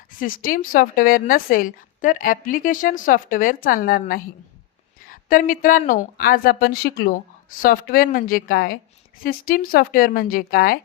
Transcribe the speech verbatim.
System software नसेल तर application software चालणार नाही। तर मित्रांनो, आज आपण शिकलो सॉफ्टवेअर म्हणजे काय, सिस्टीम सॉफ्टवेअर म्हणजे काय